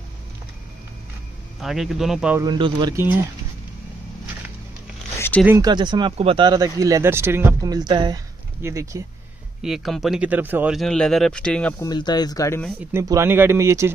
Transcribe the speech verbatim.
आगे के दोनों पावर विंडोज वर्किंग है। स्टीयरिंग का जैसा मैं आपको बता रहा था कि लेदर स्टीयरिंग आपको मिलता है। ये देखिए, ये कंपनी की तरफ से ओरिजिनल लेदर स्टीयरिंग आपको मिलता है इस गाड़ी में। इतनी पुरानी गाड़ी में ये चीज़